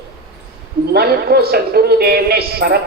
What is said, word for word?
मन को सद्गुरुदेव ने सरल